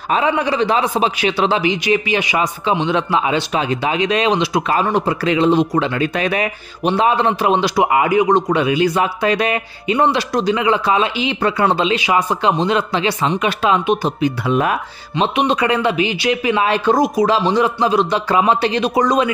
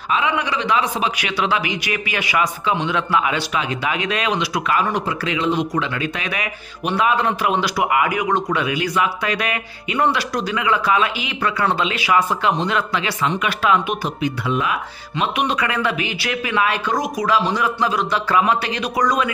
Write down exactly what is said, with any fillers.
R R ನಗರ ವಿಧಾನಸಭಾ ಕ್ಷೇತ್ರದ ಬಿಜೆಪಿಯ ಶಾಸಕ ಮುನಿರತ್ನ ಅರೆಸ್ಟ್ ಆಗಿದ್ದಾಗಿದೆ. ಒಂದಷ್ಟು ಕಾನೂನು ಪ್ರಕ್ರಿಯೆಗಳೆಲ್ಲವೂ ಕೂಡ ನಡೀತಾ ಇದೆ. ಒಂದಾದ ನಂತರ ಒಂದಷ್ಟು ಆಡಿಯೋಗಳು ಕೂಡ ರಿಲೀಸ್ ಆಗ್ತಾ ಇದೆ. ಇನ್ನೊಂದಷ್ಟು ದಿನಗಳ ಕಾಲ ಈ ಪ್ರಕರಣದಲ್ಲಿ ಶಾಸಕ ಮುನಿರತ್ನಗೆ ಸಂಕಷ್ಟ ಅಂತೂ ತಪ್ಪಿದ್ದಲ್ಲ. ಮತ್ತೊಂದು ಕಡೆಯಿಂದ ಬಿಜೆಪಿ ನಾಯಕರು ಕೂಡ ಮುನಿರತ್ನ ವಿರುದ್ಧ ಕ್ರಮ ತೆಗೆದುಕೊಳ್ಳುವ